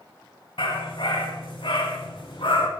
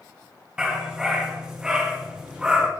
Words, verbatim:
(no speech)